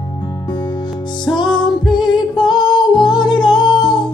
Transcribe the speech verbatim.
Some people